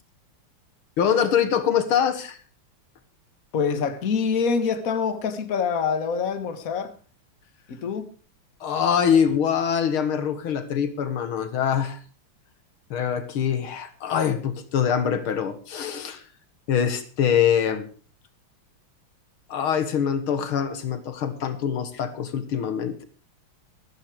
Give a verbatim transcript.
¿Qué onda, Arturito? ¿Cómo estás? Pues aquí bien, ya estamos casi para la hora de almorzar. ¿Y tú? Ay, igual, ya me ruge la tripa, hermano. Ya traigo aquí, ay, un poquito de hambre, pero este, ay, se me antoja, se me antojan tanto unos tacos últimamente.